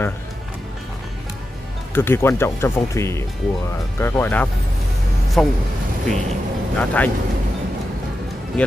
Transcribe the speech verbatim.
cực kỳ quan trọng trong phong thủy của các loại đá phong thủy đá Thạch Anh.